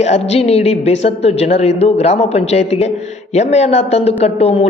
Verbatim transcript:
ಅರ್ಜಿ ನೀಡಿ ಬೇಸತ್ತು ಜನರಿಂದು ಗ್ರಾಮ ಪಂಚಾಯಿತಿಗೆ ಎಮ್ಮೆಯನ್ನು ತಂದು ಕಟ್ಟುವ ಮೂಲಕ